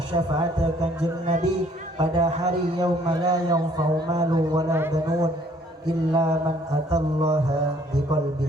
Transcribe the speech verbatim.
syafaat kanjeng Nabi pada hari yauma la yanfa'u malun wala banun illa man atallaha biqalbin